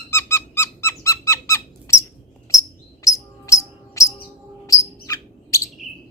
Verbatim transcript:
(no speech)